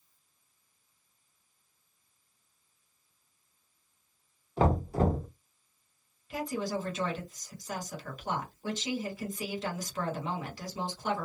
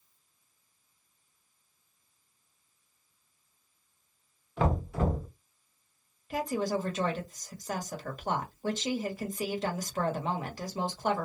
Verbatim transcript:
Patsy was overjoyed at the success of her plot, which she had conceived on the spur of the moment, as most clever